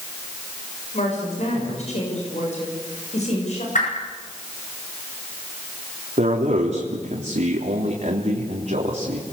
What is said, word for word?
Marston's manner was changed towards her. He seemed shocked. There are those who can see only envy and jealousy